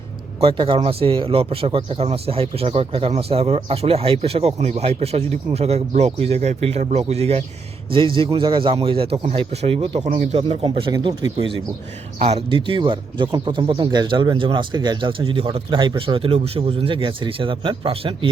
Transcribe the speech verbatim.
কয়েকটা কারণ আছে, লো প্রেশার কয়েকটা কারণ আছে, হাই প্রেশার কয়েকটা কারণ আছে। আসলে হাই প্রেশার কখন হইব? হাই প্রেশার যদি কোনো জায়গায় ব্লক হয়ে যায়, ফিল্টার ব্লক হয়ে যায়, যে যে কোনো জায়গায় জাম হয়ে যায়, তখন হাই প্রেশার হইব, তখনও কিন্তু আপনার কম্প্রেসার কিন্তু ট্রিপ হয়ে যাব। আর দ্বিতীয়বার যখন প্রথম প্রথম গ্যাস জ্বালবেন, যেমন আজকে গ্যাস জ্বালছেন, যদি হঠাৎ করে হাই প্রেশার হয়, তাহলে অবশ্যই বুঝবেন যে গ্যাসের রিচার্জ আপনার পার্সেন্ট